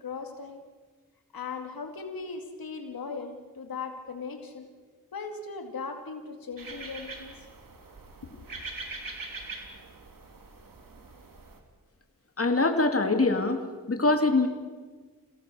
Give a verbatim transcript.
across time? And how can we stay loyal to that connection while still adapting to changing realities? I love that idea because it